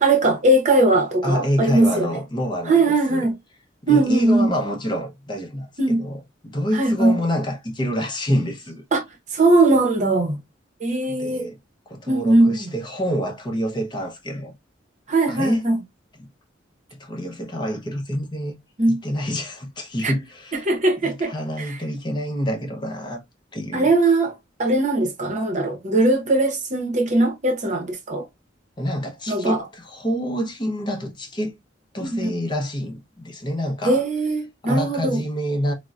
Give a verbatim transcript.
あれか、英会話とあ、英かあり会話のますよね。もはないんです。はいはいはい。うで、ん英語はまあうんうん。もちろん大丈夫なんですうん。けど、ドイツ語はいはい。もなんかいけるらしいんです。あ、そうなんだ。ええ、で、こううん登録してうんうん。本は取り寄せたんですけど、はいあれってはいはい。言って取り寄せたはいいけど、全然うん。行ってないじゃんっていう、行かないといけないんだけどなっていあれう。は、あれなんですか？なんだろう。グループレッスン的なやつなんですか？なんかチの場。ケット、法人だとチケットうんうん。制らしいんですね。なんか、へえ、なあらかじるほど。めな